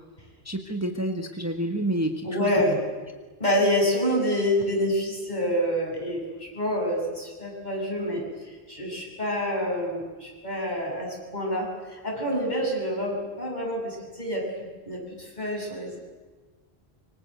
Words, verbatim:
J'ai plus le détail de ce que j'avais lu, mais quelque chose de Ouais, bah, il y a sûrement des bénéfices, heu et franchement, heu, c'est super courageux, mais je je suis pas, heu, je suis pas à ce point-là. Après en hiver, j'y vais vraiment pas vraiment parce que tu sais, il y a plus il y a plus de feuilles sur les